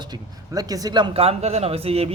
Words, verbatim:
मतलब किसी के लिए हम काम करते हैं ना, वैसे ये भी